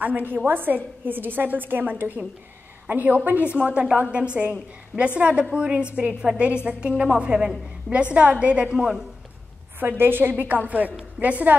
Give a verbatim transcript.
And when he was set, his disciples came unto him. And he opened his mouth and taught them, saying, Blessed are the poor in spirit, for there is the kingdom of heaven. Blessed are they that mourn, for they shall be comforted. Blessed are